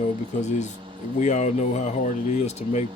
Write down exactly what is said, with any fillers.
because it's, we all know how hard it is to make